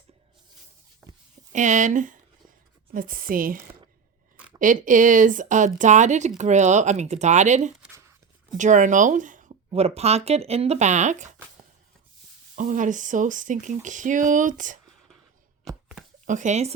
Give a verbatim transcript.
And let's see. It is a dotted grill, I mean, dotted journal with a pocket in the back. Oh my God, it's so stinking cute. Okay, so